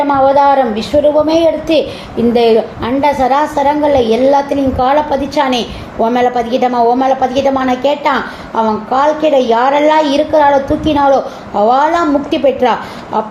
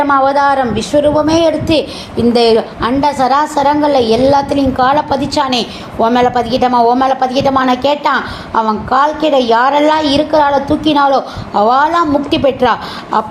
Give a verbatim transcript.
அவதாரம் விஸ்வரூபமே எடுத்து இந்த அண்ட சராசரங்கள்ல எல்லாத்துலேயும் காலை பதிச்சானே, ஓ மேலே பதிக்கிட்டமா ஓ மேலே பதிக்கிட்டமான கேட்டான். அவன் கால் கீழே யாரெல்லாம் இருக்கிறாளோ தூக்கினாலோ அவெல்லாம் முக்தி பெற்றா.